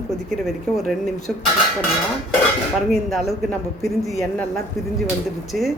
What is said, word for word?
கொதிக்கிற வரைக்கும் ஒரு ரெண்டு நிமிஷம் குக் பண்ணலாம். பாருங்கள், இந்த அளவுக்கு நம்ம பிரிஞ்சு எண்ணெய்லாம் பிரிஞ்சு வந்துடுச்சு.